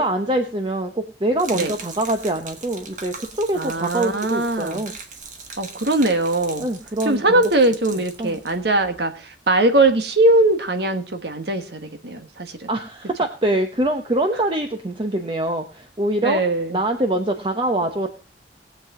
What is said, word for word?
앉아있으면 꼭 내가 먼저 네. 다가가지 않아도 이제 그쪽에서 아 다가올 수도 있어요. 어 그렇네요. 응, 좀 그런 사람들 좀 이렇게 어. 앉아 그러니까 말 걸기 쉬운 방향 쪽에 앉아 있어야 되겠네요, 사실은. 아 그쵸? 네. 그런 그런 자리도 괜찮겠네요. 오히려 네. 나한테 먼저 다가와 줘